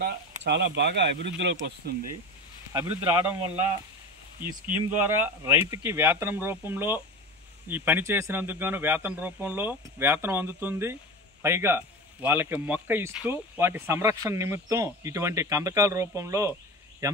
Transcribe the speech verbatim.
చాలా బాగా అభివృద్ధిలోకి వస్తుంది. అభివృద్ధి రావడం వల్ల ఈ స్కీమ్ ద్వారా రైతుకి వేతనం రూపంలో ఈ పని చేసినందుకు గాను వేతన రూపంలో వేతనం అందుతుంది. పైగా వాళ్ళకి మొక్క ఇస్తూ వాటి సంరక్షణ నిమిత్తం ఇటువంటి కందకాల రూపంలో